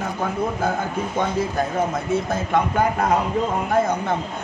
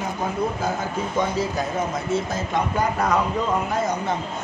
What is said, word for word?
con út là khi con đi cậy rồi mày đi tay trống lát ra không chú ông ấy ông nằm